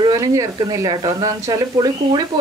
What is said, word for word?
മുഴുവനും ചേർക്കുന്നില്ല കേട്ടോ. എന്താണെന്ന് വെച്ചാൽ പുളി കൂടി